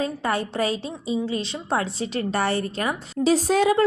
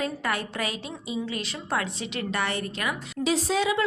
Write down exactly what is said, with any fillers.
Type writing ഇംഗ്ലീഷും പഠിച്ചിട്ടുണ്ടായിരിക്കണം. Desirable